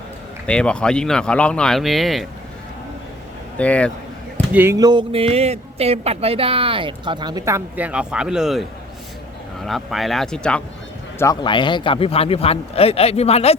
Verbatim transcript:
เต้บอกขอยิงหน่อยขอลองหน่อยตรงนี้เต้ยิงลูกนี้เจมปัดไปได้เข้าทางพี่ตั้มแยงออกขวาไปเลยเอาละไปแล้วที่จ็อกจ็อกไหลให้กับพี่พันธ์พี่พันธ์เอ้ยเอ้ยพี่พันธ์เอ้ย